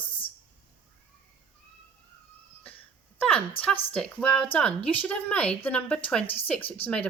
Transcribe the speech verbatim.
Fantastic, well done. You should have made the number twenty-six, which is made of